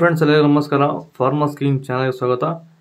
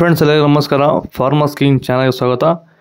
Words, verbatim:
Friends ಎಲ್ಲರಿಗೂ ನಮಸ್ಕಾರ. Farmers king ಚಾನಲ್ಗೆ ಸ್ವಾಗತ.